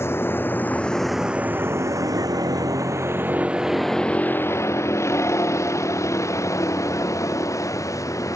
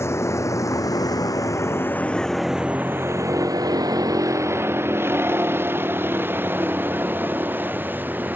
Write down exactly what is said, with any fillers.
(no speech)